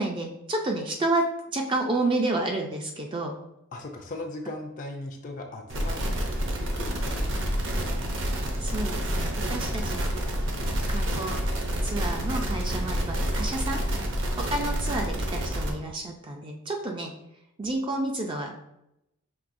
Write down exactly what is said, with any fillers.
はいね、ちょっとね、人は若干多めではあるんですけど。あ、そっか、その時間帯に人が集まるっていうことですね。そうですね、私たちの観光ツアーの会社もあれば、他社さん、他のツアーで来た人もいらっしゃったんで、ちょっとね、人口密度は